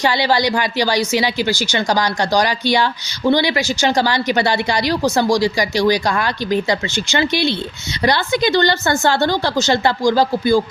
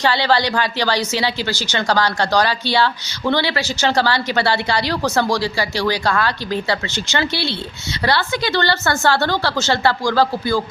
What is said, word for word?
मुख्यालय वाले भारतीय वायुसेना की प्रशिक्षण कमान का दौरा किया। उन्होंने प्रशिक्षण कमान के पदाधिकारियों को संबोधित करते हुए कहा कि बेहतर प्रशिक्षण के लिए राष्ट्र के दुर्लभ संसाधनों का कुशलतापूर्वक उपयोग